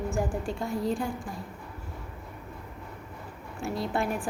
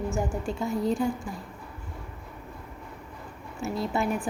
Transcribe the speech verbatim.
जातं ते काही राहत नाही. आणि पाण्याचा